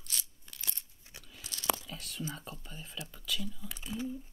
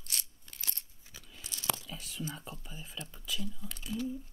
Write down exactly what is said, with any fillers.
Es una copa de frappuccino y